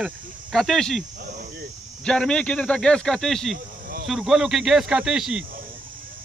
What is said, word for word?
कतेशी जर्मे की तरफ गैस कतेशी सुरगोलो की गैस कतेशी